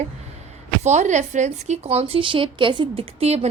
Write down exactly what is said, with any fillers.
for reference कि कौन सी shape कैसी दिखती है